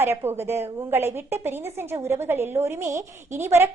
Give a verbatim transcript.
வரப்போகுது. உங்களை விட்டு பிரிந்து சென்ற உறவுகள் எல்லோருமே இனி வர